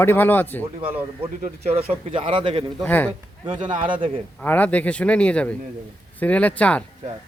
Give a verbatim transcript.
Body ভালো আছে, body ভালো আছে, বডি টডি চেহারা সব কিছু আড়া দেখে নিবি তো, প্রয়োজনে আড়া দেখে আড়া দেখে শুনে নিয়ে যাবে নিয়ে যাবে। সিরিয়ালের চার চার